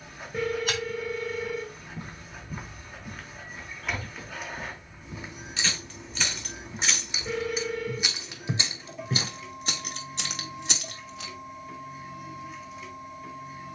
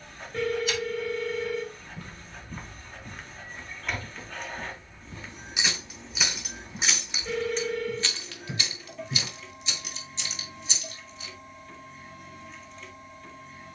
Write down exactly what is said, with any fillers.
(no speech)